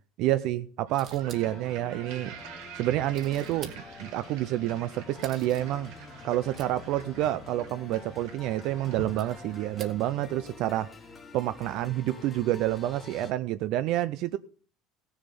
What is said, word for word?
Iya sih, apa, aku ngelihatnya ya, ini sebenarnya animenya tuh aku bisa bilang masterpiece karena dia emang kalau secara plot juga kalau kamu baca politiknya itu emang dalam banget sih dia, dalam banget terus secara pemaknaan hidup tuh juga dalam banget si Eren gitu. Dan ya di situ